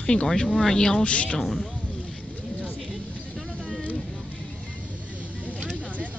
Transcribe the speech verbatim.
Hey guys, we're at Yellowstone.